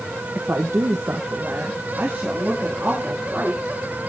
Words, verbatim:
If I do suffer that, I shall look an awful fright.